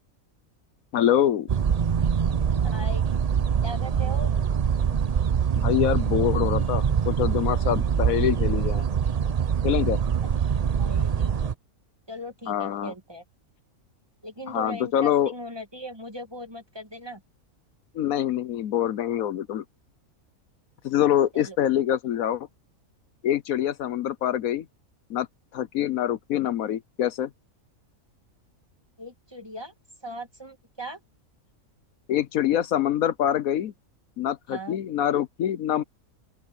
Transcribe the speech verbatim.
Hello. हाय। क्या कर रहे हो? भाई यार बोर हो रहा था, सोचा तुम्हारे साथ पहेली खेली जाए। खेलें क्या? पहेली? चलो ठीक है, हाँ। खेलते हैं। लेकिन थोड़ा हाँ तो चलो। इंटरेस्टिंग होना चाहिए, मुझे बोर मत कर देना। नहीं नहीं, बोर नहीं होगी तुम। तो चलो इस चलो। पहेली का सुलझाओ। एक चिड़िया समुंदर पार गई, न थकी न रुकी न मरी, कैसे? एक चिड़िया सात सम क्या? एक चिड़िया समंदर पार गई, न हाँ। थकी न रुकी न